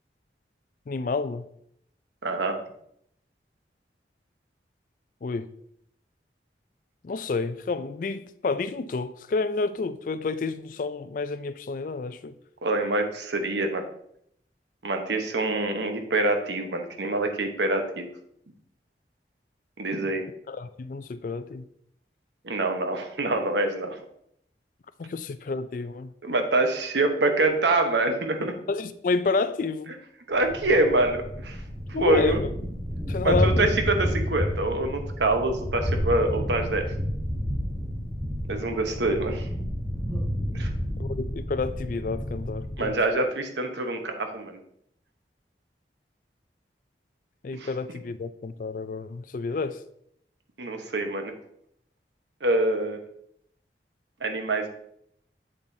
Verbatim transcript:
Animal? Aham. Ui, não sei. Realmente, di- pá, diz-me tu. Se calhar é melhor tu. Tu, tu é que tens noção mais da minha personalidade, acho eu. Qual animal seria, mano? Mano, tinha de ser um, um hiperativo, mano. Que animal é que é hiperativo? Diz aí. Hiperativo, eu não sou hiperativo. Não, não, não, não és não. Como é que eu sou hiperativo, mano? Mas estás sempre a cantar, mano. Mas isso não é hiperativo. Claro que é, mano. Não é, Fogo. mano. Não tem nada Mas a tu tens ver. cinquenta a cinquenta. Ou ou não te calas, ou estás sempre a, ou estás dez. És um desses dois, mano. Agora, hiperatividade de cantar. Mano, já, já te viste dentro de um carro, mano. É hiperatividade de cantar agora. Não sabia dessa. Não sei, mano. Ah, animais.